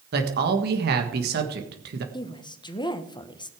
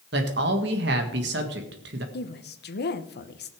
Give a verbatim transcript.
Let all we have be subject to the. It was dreadfully